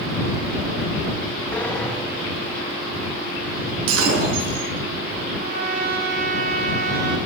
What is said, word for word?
(no speech)